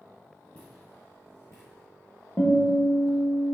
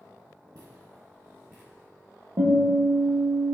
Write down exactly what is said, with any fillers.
(no speech)